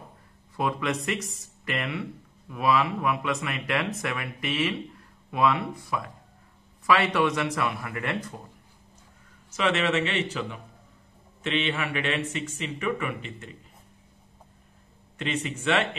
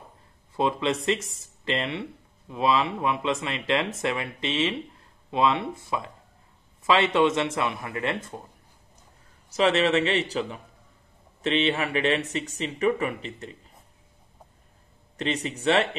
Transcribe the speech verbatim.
four plus six, ten, one, one plus nine, ten, seventeen, one, five. five thousand seven hundred four. So, అదే విధంగా ఇచ్చేద్దాం. three hundred six into twenty-three. three six